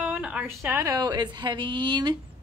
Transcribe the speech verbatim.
Our shadow is heading